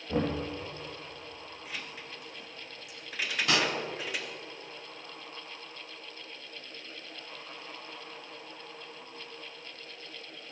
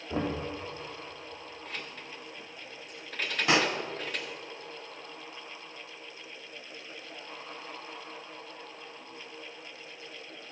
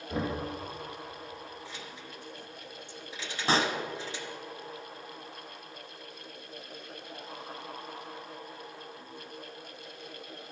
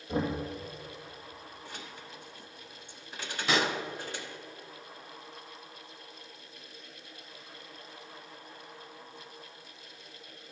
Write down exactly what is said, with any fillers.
(no speech)